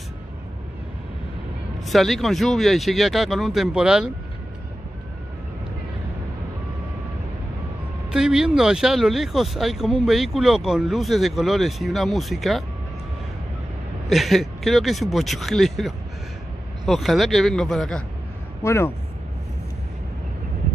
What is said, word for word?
Salí con lluvia y llegué acá con un temporal. Estoy viendo allá a lo lejos, hay como un vehículo con luces de colores y una música. Eh, creo que es un pochoclero. Ojalá que venga para acá. Bueno.